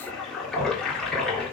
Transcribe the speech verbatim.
(no speech)